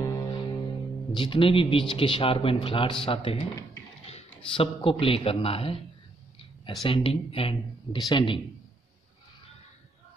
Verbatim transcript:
जितने भी बीच के शार्प एंड फ्लैट्स आते हैं सबको प्ले करना है, असेंडिंग एंड डिसेंडिंग।